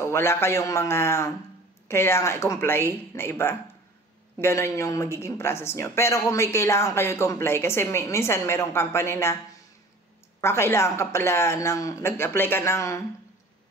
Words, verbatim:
So, wala kayong mga kailangan i-comply na iba. Ganon yung magiging process nyo. Pero kung may kailangan kayo i-comply, kasi may, minsan merong company na ah, kailangan ka pala ng, nag-apply ka ng